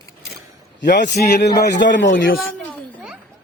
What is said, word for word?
Yasin Yenilmezler mi oynuyoruz?